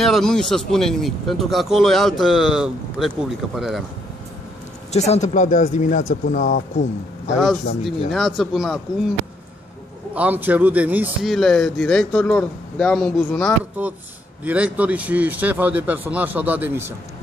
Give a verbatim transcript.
Iar nu-i se spune nimic, pentru că acolo e altă republică, părerea mea. Ce s-a întâmplat de azi dimineață până acum? De azi la dimineață până acum am cerut demisiile directorilor, le-am în buzunar, toți directorii și șefii de personal și-au dat demisia.